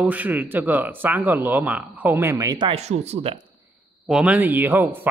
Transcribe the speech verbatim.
都是这个三个罗马后面没带数字的。我们以后